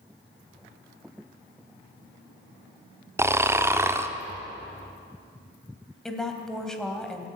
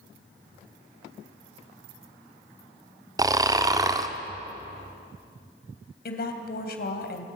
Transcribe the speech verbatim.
In that bourgeois and